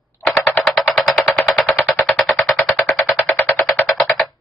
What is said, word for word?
(no speech)